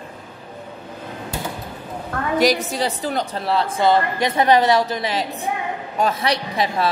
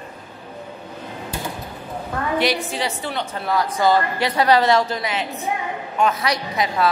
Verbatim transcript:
Yeah, you can see they're still not turned lights on. Let's have over there, I'll do next. I hate Pepper.